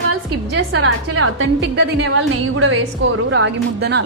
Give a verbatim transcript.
వాళ్ళు స్కిప్ చేస్తారు actually authentic గా తినే వాళ్ళు నెయ్యి కూడా వేసుకోరు రాగి ముద్దన